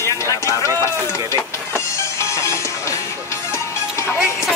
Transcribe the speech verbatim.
Ya, pare pasti gede.